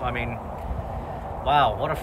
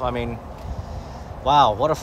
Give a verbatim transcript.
I mean, wow, what a